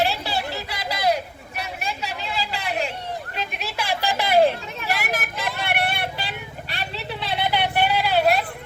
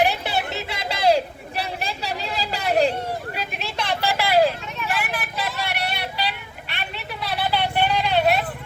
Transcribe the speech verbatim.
तोडणीसाठी जंगले कमी होत आहे, पृथ्वी तापत आहे. या नाटकाद्वारे आपण आम्ही तुम्हाला दाखवणार आहोत